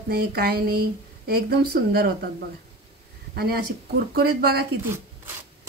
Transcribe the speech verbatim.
नाही काय नाही, एकदम सुंदर होतात बघा. आणि अशी कुरकुरीत बघा किती.